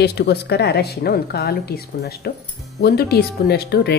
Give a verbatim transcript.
ಟೇಸ್ಟ್ಗೋಸ್ಕರ ಅರಶಿನ ಒಂದು ಕಾಲು tea spoon ಅಷ್ಟು, ಒಂದು ಟೀ ಸ್ಪೂನ್ ಅಷ್ಟು ರೆಡ್